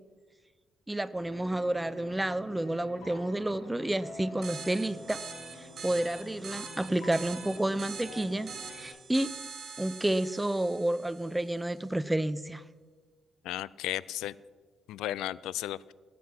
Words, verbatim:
y la ponemos a dorar de un lado, luego la volteamos del otro y así cuando esté lista poder abrirla, aplicarle un poco de mantequilla y un queso o algún relleno de tu preferencia. Ok, pues, bueno, entonces lo,